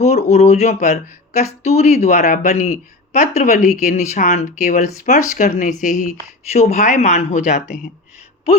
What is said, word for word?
कठोर उरोजों पर कस्तूरी द्वारा बनी पत्रवली के निशान केवल स्पर्श करने से ही शोभायमान हो जाते हैं।